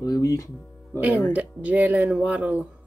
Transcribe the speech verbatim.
And Jalen Waddle.